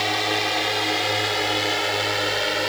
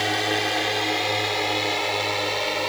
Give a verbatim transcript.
(no speech)